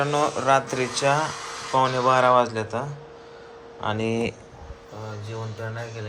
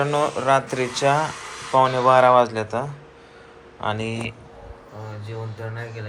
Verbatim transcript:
रात्रीच्या पावणे बारा वाजल्या तर आणि जेवण तर नाही केलं